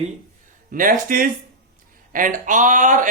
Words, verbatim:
Next is and R